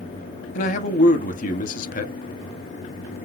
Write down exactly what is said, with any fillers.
Can I have a word with you, Missus Pett?